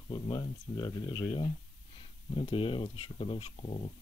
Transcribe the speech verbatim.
узнаем себя, где же я. Это я вот еще когда в школу